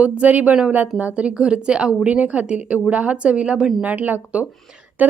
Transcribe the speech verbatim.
रोज जरी बनवलात ना तरी घरचे आवडीने खातील एवढा हा चवीला भन्नाट लागतो। तर